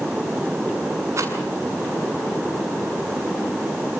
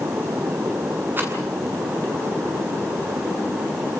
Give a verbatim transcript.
(no speech)